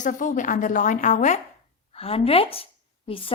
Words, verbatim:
we underline our hundreds. We